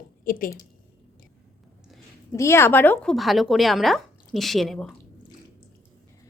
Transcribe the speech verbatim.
এতে দিয়ে আবারও খুব ভালো করে আমরা মিশিয়ে নেব।